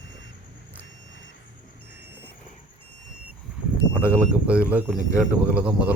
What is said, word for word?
வடகிழக்கு பகுதியில் கொஞ்சம் கேட்டு பக்கத்தில் தான் முதல்ல